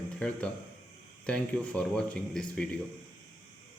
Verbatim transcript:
ಅಂತ ಹೇಳ್ತಾ thank you for watching this video.